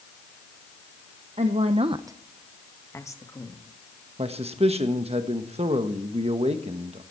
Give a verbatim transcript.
And why not? Asked the queen. My suspicions had been thoroughly reawakened